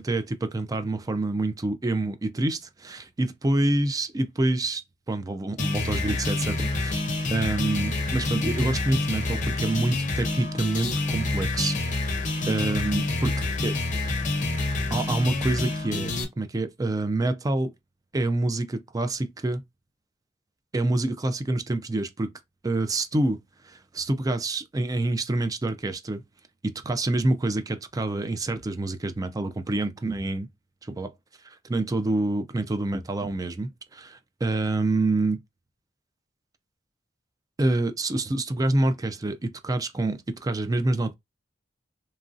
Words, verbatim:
até tipo a cantar de uma forma muito emo e triste, e depois, e depois pronto, volta aos gritos, etcétera. Um, mas pronto, eu gosto muito de metal porque é muito tecnicamente complexo. Um, porque é, há, há uma coisa que é, como é que é? Uh, metal é a música clássica, é a música clássica nos tempos de hoje, porque uh, se tu, se tu pegasses em, em instrumentos de orquestra e tocasses a mesma coisa que é tocada em certas músicas de metal, eu compreendo que nem, desculpa lá, que nem todo, que nem todo o metal é o mesmo. Um, uh, se, se tu pegares numa orquestra e tocares, com, e tocares as mesmas notas